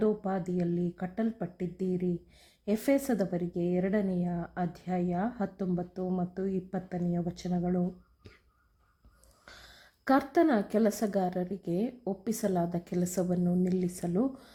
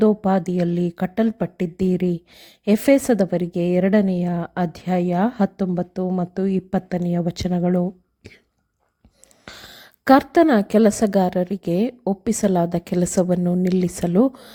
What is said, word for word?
ವಿರುದ್ಧೋಪಾದಿಯಲ್ಲಿ ಕಟ್ಟಲ್ಪಟ್ಟಿದ್ದೀರಿ. ಎಫೆಸದವರಿಗೆ ಎರಡನೆಯ ಅಧ್ಯಾಯ ಹತ್ತೊಂಬತ್ತು ಮತ್ತು ಇಪ್ಪತ್ತನೆಯ ವಚನಗಳು. ಕರ್ತನ ಕೆಲಸಗಾರರಿಗೆ ಒಪ್ಪಿಸಲಾದ ಕೆಲಸವನ್ನು ನಿಲ್ಲಿಸಲು